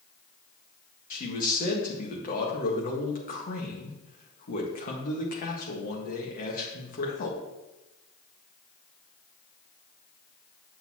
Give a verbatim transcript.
She was said to be the daughter of an old crane who had come to the castle one day asking for help.